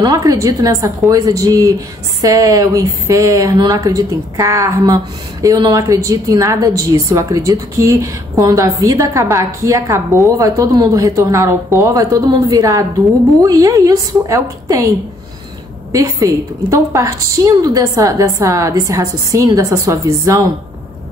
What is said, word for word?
Eu não acredito nessa coisa de céu, inferno, não acredito em karma, eu não acredito em nada disso. Eu acredito que quando a vida acabar aqui, acabou, vai todo mundo retornar ao pó, vai todo mundo virar adubo e é isso, é o que tem. Perfeito. Então, partindo dessa, dessa, desse raciocínio, dessa sua visão,